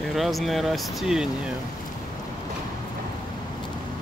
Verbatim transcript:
И разные растения.